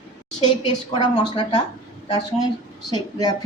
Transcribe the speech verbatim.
সেই পেস্ট করা মশলাটা তার সঙ্গে সেই